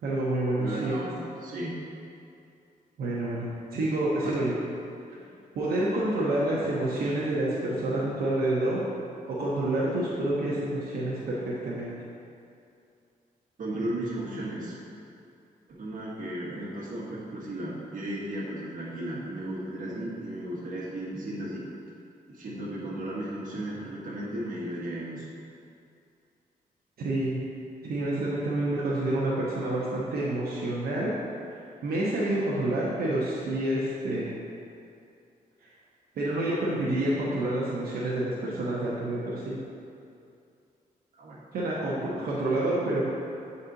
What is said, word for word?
Algo muy bueno, sí. Sí. Bueno, bueno. Sigo, sigo yo. Poder controlar las emociones de las personas a tu alrededor o controlar tus propias emociones perfectamente. Controlar mis emociones. Persona que en el pasado fue explosiva y hoy en día pues soy tranquila. A mí me gusta ser así y a mí me gustaría seguir siendo así. Y siento que controlar mis emociones perfectamente me ayudaría en eso. Sí, sí, honestamente también me considero una persona bastante emocional. Me he sabido controlar, pero sí, este, pero no, yo preferiría controlar las emociones de las personas de alrededor, sí. Ah, bueno. Suena compl- controlador, pero